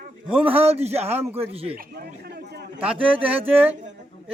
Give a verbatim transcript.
home হাল দিছে হাম করে দিছে তাতে দেখে যে